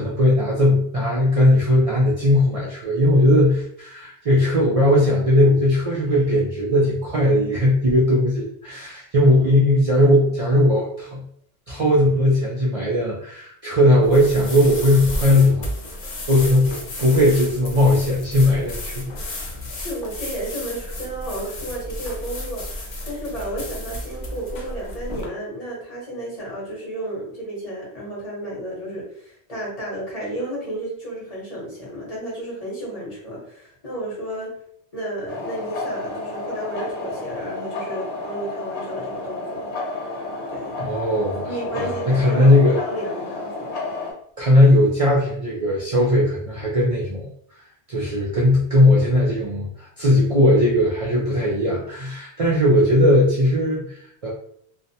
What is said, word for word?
可能不会拿这么拿刚才你说拿你的金库买车，因为我觉得这个车，我不知道我想对对，我觉得车是会贬值的挺快的一个一个东西，因为我因为假如我假如我掏掏这么多钱去买一辆车的话，我想说我会很快乐的话，我可能不不会就这么冒险去买一辆车。是我这也这么跟老王说，其实有工作，但是吧，我想到辛苦工作两三年，那他现在想要就是用这笔钱，然后他买个就是大大的开，因为他平时就是很省钱嘛，但他就是很喜欢车。那我说，那那你想就是后来我也妥协了，然后就是帮助他完成了这个动作。哦，你关系那看来这个，看来有家庭这个消费，可能还跟那种，就是跟跟我现在这种自己过这个还是不太一样。但是我觉得其实呃，